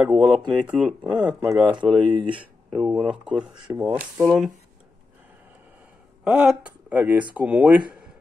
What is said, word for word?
Mególap nélkül, hát megállt vele így is. Jó van, akkor sima asztalon. Hát, egész komoly.